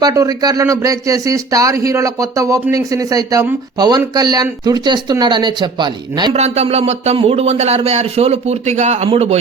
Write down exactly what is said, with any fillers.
పటు రికార్డులను బ్రేక్ చేసి స్టార్ హీరోల కొత్త ఓపెనింగ్స్ ని సైతం పవన్ కళ్యాణ్ తుడిచేస్తున్నాడనే చెప్పాలి. నయం ప్రాంతంలో మొత్తం మూడు వందల అరవై ఆరు షోలు పూర్తిగా అమ్ముడు